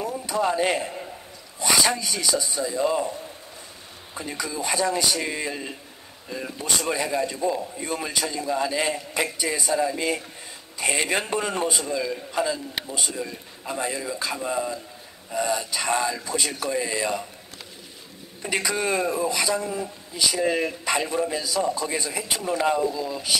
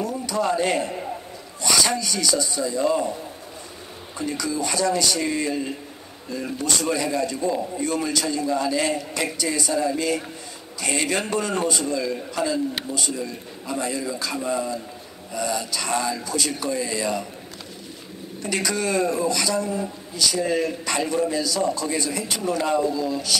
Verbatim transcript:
문터 안에 화장실이 있었어요. 근데 그 화장실 모습을 해가지고 유물천신과 안에 백제의 사람이 대변 보는 모습을 하는 모습을 아마 여러분 가만 어, 잘 보실 거예요. 근데 그 화장실 밟으면서 거기에서 회충도 나오고